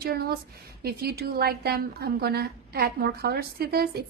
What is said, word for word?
journals. If you do like them, I'm gonna add more colors to this. It's